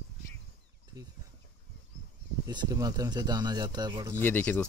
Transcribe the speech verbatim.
ठीक है, इसके माध्यम से दाना जाता है बढ़। ये देखिए दोस्तों